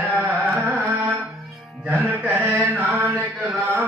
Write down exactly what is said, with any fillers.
जन कहे नानक नाम